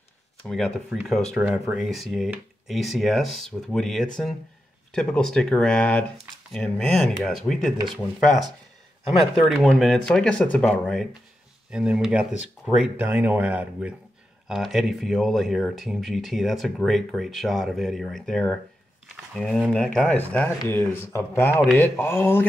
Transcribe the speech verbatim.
And we got the free coaster ad for A C S with Woody Itzen. Typical sticker ad. And man, you guys, we did this one fast. I'm at thirty-one minutes, so I guess that's about right. And then we got this great dyno ad with uh, Eddie Fiola here, Team G T. That's a great, great shot of Eddie right there. And that, guys, that is about it. Oh, look at